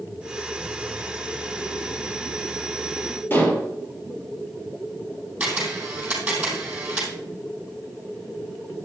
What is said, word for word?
(no speech)